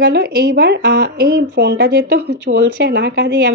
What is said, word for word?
গেল। এইবার এই ফোনটা যেহেতু চলছে না, কাজেই